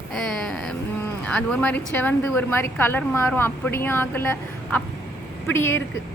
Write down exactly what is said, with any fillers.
அது ஒரு மாதிரி செவந்து ஒரு மாதிரி கலர் மாறும், அப்படியும் ஆகலை, அப்படியே இருக்குது.